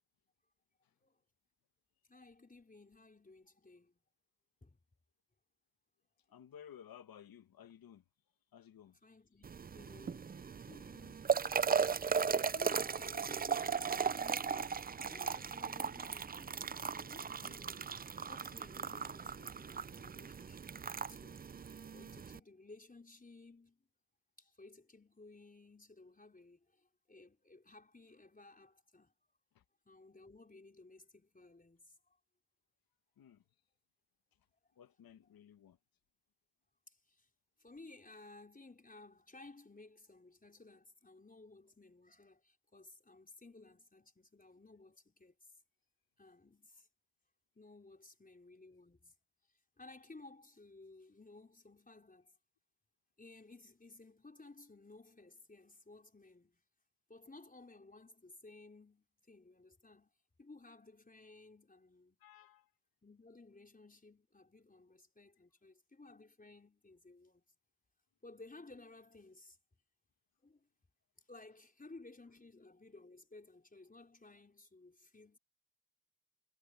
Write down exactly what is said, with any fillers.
Hi, good evening. How are you doing today? I'm very well. How about you? How you doing? How's it going? Fine, thank you. What's your opinion for you to keep the relationship, for you to keep going, so that we have a, a, a happy ever after, and there will not be any domestic violence? Hmm. What men really want? For me, uh, I think I'm trying to make some research so that I'll know what men want, so that because I'm single and searching, so that I'll know what to get and know what men really want. And I came up to you know some facts that um, it's, it's important to know first, yes, what men, but not all men want the same thing. You understand? People have different and building relationship are built on respect and choice. People have different things they want, but they have general things like healthy relationships are built on respect and choice, not trying to fit